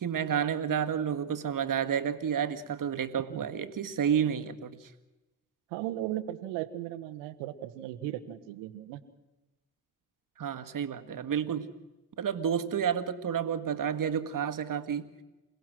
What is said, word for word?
कि मैं गाने बजा रहा हूँ, लोगों को समझ आ जाएगा कि यार इसका तो ब्रेकअप हुआ है, ये चीज सही नहीं है थोड़ी। हाँ मतलब अपने पर्सनल लाइफ को, मेरा मानना है थोड़ा पर्सनल ही रखना चाहिए हमें ना। हाँ सही बात है यार, बिल्कुल। मतलब दोस्तों यारों तक थोड़ा बहुत बता दिया जो खास है काफी,